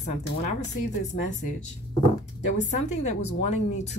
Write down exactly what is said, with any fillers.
something. When I received this message, there was something that was wanting me to